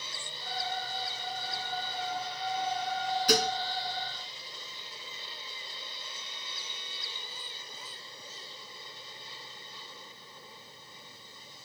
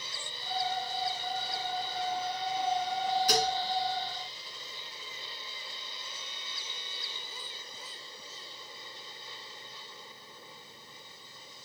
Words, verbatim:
(no speech)